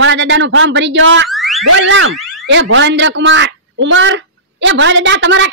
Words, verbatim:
ભોળા દાદા નું ફોર્મ ભરી ગયો. બોલ નામ. એ ભોળેન્દ્ર કુમાર. ઉમર. એ ભોળા દાદા તમારા